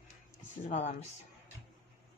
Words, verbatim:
sızvalamız.